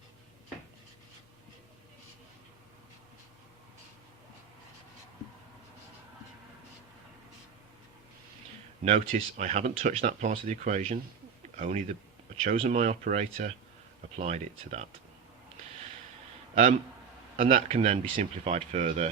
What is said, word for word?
Notice I haven't touched that part of the equation, only the I've chosen my operator, applied it to that. Um, and that can then be simplified further